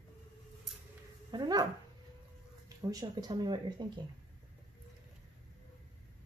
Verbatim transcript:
I don't know. I wish y'all could tell me what you're thinking.